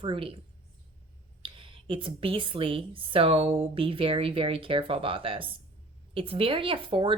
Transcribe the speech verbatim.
fruity. It's beastly, so be very, very careful about this. It's very affordable.